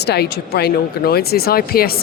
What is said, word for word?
stage of brain organoids is I P S